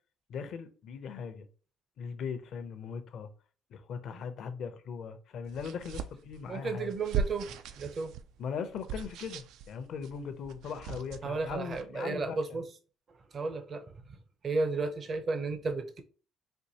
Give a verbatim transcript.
داخل بايدي حاجه للبيت، فاهم، لمامتها لاخواتها، حد حد ياكلوها، فاهم، اللي انا داخل يا اسطى بايدي معايا ممكن تجيب حاجه. لهم جاتوه. جاتوه ما انا يا اسطى بتكلم في كده، يعني ممكن اجيب لهم جاتوه، طبق حلويات، يا هقول لك على عم حاجه، يا هي عم لا بص فاكهه. بص هقول لك لا، هي دلوقتي شايفه ان انت بتجيب